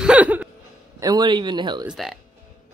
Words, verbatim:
And what even the hell is that?